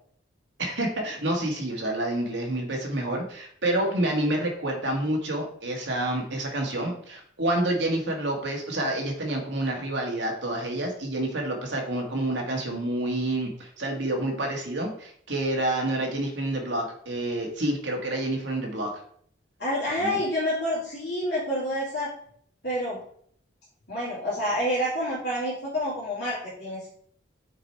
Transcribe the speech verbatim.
No, sí, sí, o sea, la de inglés mil veces mejor, pero me, a mí me recuerda mucho esa, esa canción cuando Jennifer López, o sea, ellas tenían como una rivalidad todas ellas y Jennifer López sacó como, como una canción muy, o sea, el video muy parecido, que era, no era Jennifer in the Block, eh, sí, creo que era Jennifer in the Block. Al- Ay, yo me acuerdo, sí, me acuerdo de esa, pero bueno, o sea, era como, para mí fue como, como marketing.